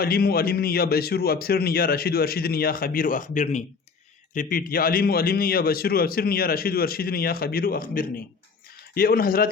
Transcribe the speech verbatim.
علیم علمني يا بصير أبصرني يا رشيد أرشدني يا خبير أخبرني. Repeat. يا عليم علمني يا بصير أبصرني يا رشيد أرشدني يا خبير أخبرني. ये उन हजरात